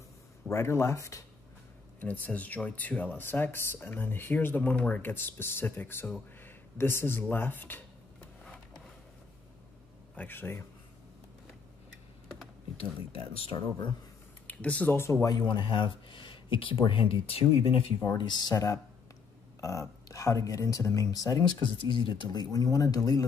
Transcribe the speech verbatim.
right or left, and it says Joy two L S X. And then here's the one where it gets specific. So this is left. Actually, delete that and start over. This is also why you want to have a keyboard handy too, even if you've already set up uh, how to get into the main settings, because it's easy to delete. When you want to delete